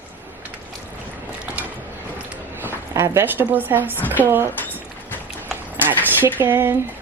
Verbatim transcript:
Our vegetables has cooked. Our chicken